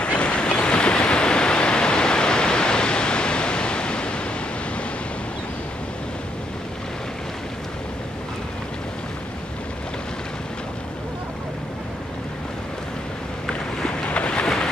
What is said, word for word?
(no speech)